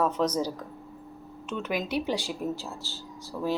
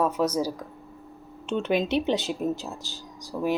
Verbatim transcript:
Offers இருக்குது. Two twenty plus shipping charge. So